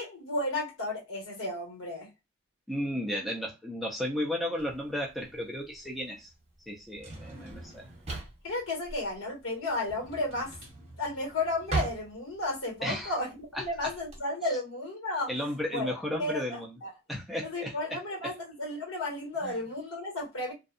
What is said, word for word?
buen actor es ese hombre. Mm, no, no soy muy bueno con los nombres de actores, pero creo que sé quién es. Sí, sí, me, me, me sé. Creo que es el que ganó el premio al hombre más, al mejor hombre del mundo hace poco, el hombre más sensual del mundo. El hombre, bueno, el mejor hombre del mundo. El hombre, más, el hombre más lindo del mundo, uno de esos premios